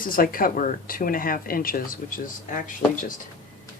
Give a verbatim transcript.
pieces I cut were two and a half inches, which is actually just